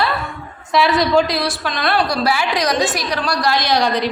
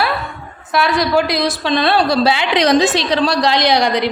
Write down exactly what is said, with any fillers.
Charger போட்டு use பண்ணோன்னா உங்களுக்கு பேட்ரி வந்து சீக்கிரமாக காலி ஆகாது.